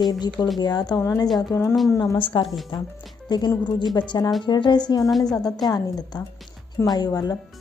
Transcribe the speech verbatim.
ਦੇਵ ਜੀ ਕੋਲ ਗਿਆ ਤਾਂ ਉਹਨਾਂ ਨੇ ਜਾ ਕੇ ਉਹਨਾਂ ਨੂੰ ਨਮਸਕਾਰ ਕੀਤਾ, ਲੇਕਿਨ ਗੁਰੂ ਜੀ ਬੱਚਿਆਂ ਨਾਲ ਖੇਡ ਰਹੇ ਸੀ, ਉਹਨਾਂ ਨੇ ਜ਼ਿਆਦਾ ਧਿਆਨ ਨਹੀਂ ਦਿੱਤਾ ਹਿਮਾਯੂ ਵੱਲ।